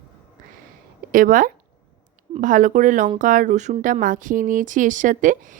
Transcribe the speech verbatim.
এবার ভালো করে লঙ্কা আর রসুনটা মাখিয়ে নিয়েছি এর সাথে।